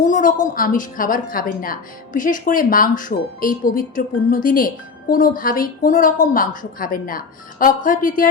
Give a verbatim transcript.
কোনো রকম আমিষ খাবার খাবেন না, বিশেষ করে মাংস। এই পবিত্র পুণ্য দিনে কোনোভাবেই কোনো রকম মাংস খাবেন না। অক্ষয় তৃতীয়া